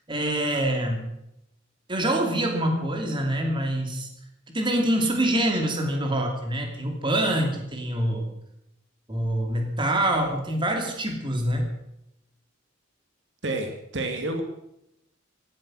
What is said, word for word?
É, eu já ouvi alguma coisa, né? Mas que tem, também tem subgêneros também do rock, né? Tem o punk, tem o, o metal, tem vários tipos, né? Tem, tem. Eu,